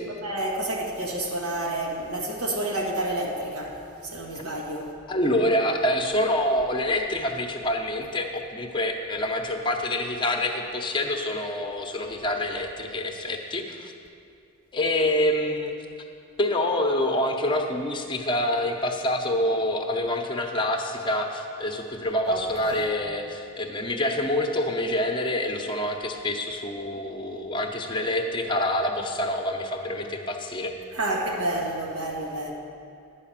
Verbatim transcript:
Come cos'è che ti piace suonare? Innanzitutto suoni la chitarra elettrica, se non mi sbaglio. Allora, eh, suono l'elettrica principalmente, o comunque eh, la maggior parte delle chitarre che possiedo sono, sono chitarre elettriche in effetti. E, però ho anche un'acustica, in passato avevo anche una classica eh, su cui provavo a suonare, eh, mi piace molto come genere e lo suono anche spesso su, anche sull'elettrica, la, la bossa nova mi fa veramente impazzire. Ah, che bello, bello, bello.